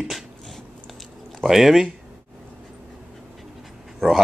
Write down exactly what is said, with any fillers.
Miami, or Ohio.